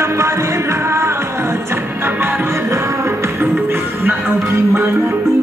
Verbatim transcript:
Gimana